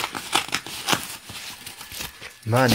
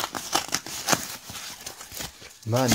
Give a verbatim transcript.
まあね